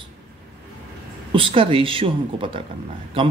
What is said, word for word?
उसका रेशियो हमको पता करना है।